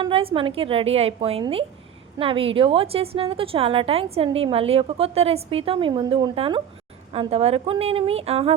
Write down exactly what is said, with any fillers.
Rice మనకి ready అయిపోయింది. నా వీడియో వాచ్ చేసినందుకు చాలా థ్యాంక్స్ అండి. మళ్ళీ ఒక కొత్త రెసిపీతో మీ ముందు ఉంటాను. అంతవరకు నేను మీ ఆహా